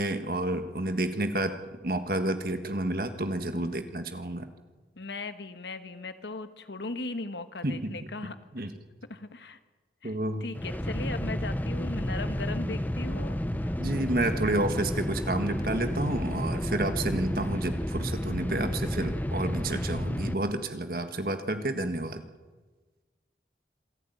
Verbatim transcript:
और उन्हें देखने का मौका अगर थिएटर में मिला तो मैं जरूर देखना चाहूंगा। मैं भी मैं भी मैं तो छोड़ूंगी ही नहीं मौका देखने का। तो ठीक है, चलिए अब मैं जाती हूँ, मैं नरम गरम देखती हूँ। जी, मैं थोड़े ऑफिस के कुछ काम निपटा लेता हूँ और फिर आपसे मिलता हूँ जब फुर्सत होने पे। आपसे फिर और भी चर्चा होगी। बहुत अच्छा लगा आपसे बात करके। धन्यवाद।